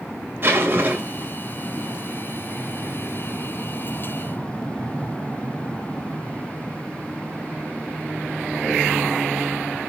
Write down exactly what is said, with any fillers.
(no speech)